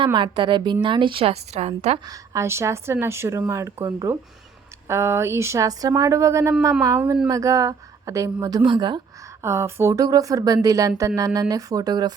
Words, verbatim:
ಮಾಡ್ತಾರೆ ಬಿನ್ನಾಣಿ ಶಾಸ್ತ್ರ ಅಂತ. ಆ ಶಾಸ್ತ್ರನ ಶುರು ಮಾಡಿಕೊಂಡ್ರು. ಈ ಶಾಸ್ತ್ರ ಮಾಡುವಾಗ ನಮ್ಮ ಮಾವನ ಮಗ ಅದೇ ಮದುಮಗ ಫೋಟೋಗ್ರಾಫರ್ ಬಂದಿಲ್ಲ ಅಂತ ನನ್ನನ್ನೇ ಫೋಟೋಗ್ರಾಫರ್